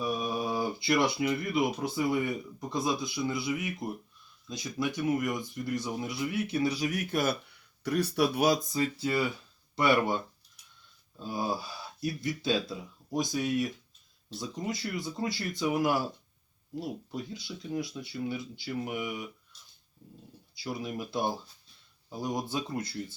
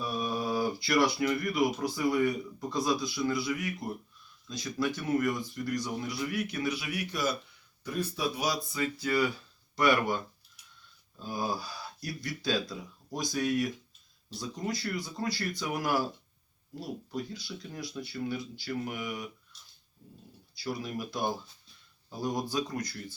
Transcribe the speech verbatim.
вчорашнього відео просили показати ще нержавійку. Значить, натягнув я ось відрізав нержавійки. Нержавійка триста двадцять перша і від тетра. Ось я її закручую. Закручується вона ну, погірше, звісно, чим, чим е, чорний метал. Але от закручується.